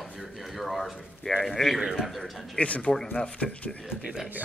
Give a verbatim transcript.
You're, you know, you're ours. We, yeah, in theory, have their attention. It's important enough to, to yeah, do that. Yeah.